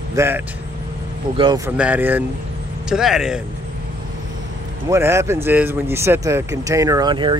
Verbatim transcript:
that will go from that end to that end. And what happens is when you set the container on here,